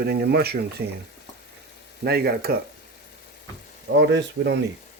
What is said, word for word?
Put in your mushroom tin. Now you got a cup. All this we don't need.